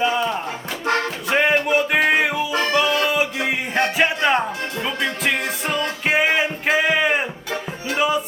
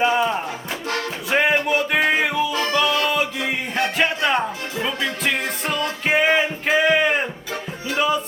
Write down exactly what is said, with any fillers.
Że młody, ubogi, gdzie tam kupił ci sukienkę do